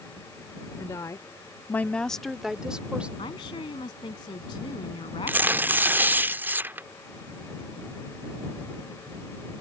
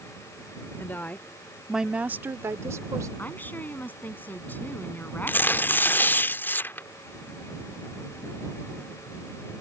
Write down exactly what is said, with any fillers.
And I, my master, thy discourse... I'm sure you must think so too in your rapture.